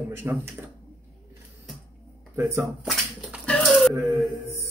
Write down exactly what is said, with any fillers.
Komisch, ne? Seltsam. Äh,